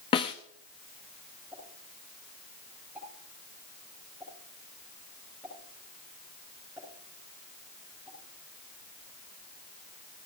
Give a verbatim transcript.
(no speech)